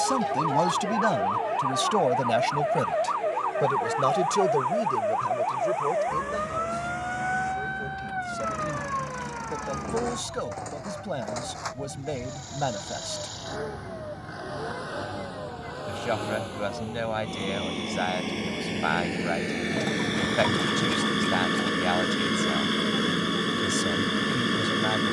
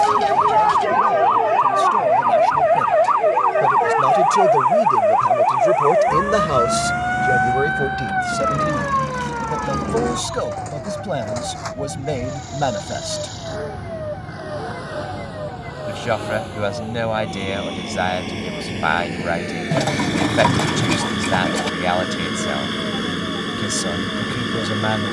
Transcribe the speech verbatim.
Something was to be done to restore the national credit. But it was not until the reading of Hamilton's report in the House, January fourteenth, seventeen eighty, that the scope of his plans was made manifest. The shocker who has no idea what anxiety was by the right but to choose to stand for reality itself.